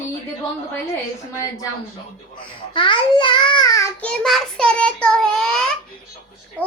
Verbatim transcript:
ঈদে বন্ধ পাইলে এই সময় যাম। আল্লাহ কে মারছে রে তো হে।